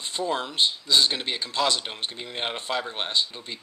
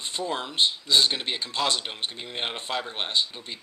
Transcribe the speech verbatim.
forms, this is going to be a composite dome. It's going to be made out of fiberglass. It'll be